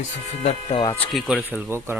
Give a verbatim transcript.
ইউসুফের দাঁতটাও আজকেই করে ফেলবো, কারণ